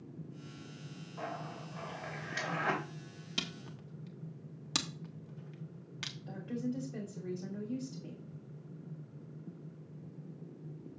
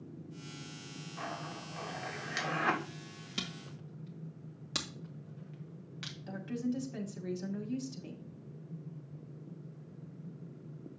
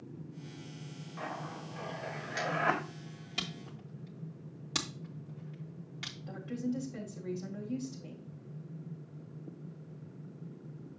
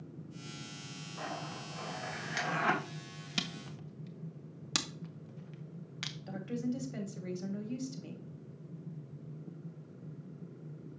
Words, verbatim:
Doctors and dispensaries are no use to me.